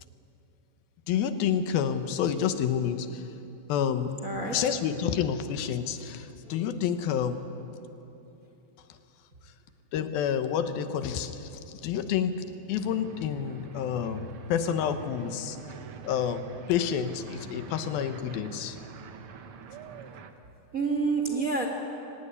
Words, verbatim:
Do you think, um, sorry, just a moment. Um, All right. Since we're talking of patience, do you think, um, the, uh, what do they call it? Do you think even in uh, personal goods, uh, patience is a personal ingredient? Mm, yeah,